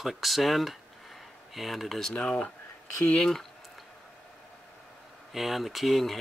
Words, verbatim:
Click send, and it is now keying, and the keying